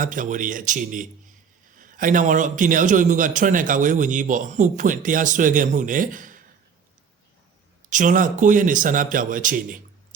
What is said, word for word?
ပြပွဲတွေရဲ့အခြေအနေအဲ့နောက်မှာတော့ပြည်နယ်အုပ်ချုပ်ရေးမှူးက Trent နဲ့ကာကွယ်ဝင်ကြီးပေါ်မှုဖွင့်တရားစွဲခဲ့မှုနဲ့ဂျွန်လ၉ရက်နေ့ဆန္ဒပြပွဲအခြေအနေ